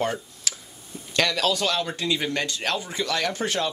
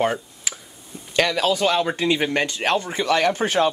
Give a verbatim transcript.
part. And also, Albert didn't even mention Albert. I, I'm pretty sure Albert